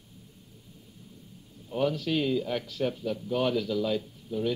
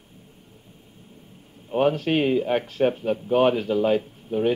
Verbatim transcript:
Once he accepts that God is the light, the